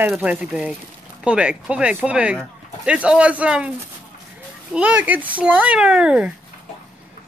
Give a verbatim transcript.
The plastic bag. Pull the bag. Pull the bag. Pull the bag. It's awesome. Look, it's Slimer.